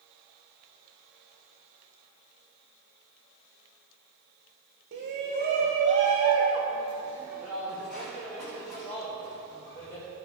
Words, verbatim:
(no speech)